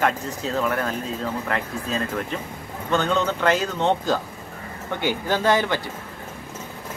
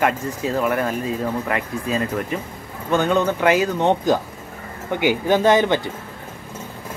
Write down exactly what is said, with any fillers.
Adjust ചെയ്ത് വളരെ നല്ല രീതിയിൽ നമുക്ക് പ്രാക്ടീസ് ചെയ്യാനായിട്ട് പറ്റും. അപ്പോൾ നിങ്ങളൊന്ന് ട്രൈ ചെയ്ത് നോക്കുക. ഓക്കെ, ഇതെന്തായാലും പറ്റും.